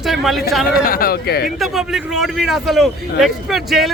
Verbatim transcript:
మళ్ళీ చాలా ఇంత పబ్లిక్ రోడ్ మీద అసలు ఎక్స్పెక్ట్ చేయలేదు.